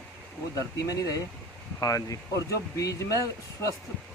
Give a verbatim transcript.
वो धरती में नहीं रहे। हाँ जी। और जो बीज में स्वस्थ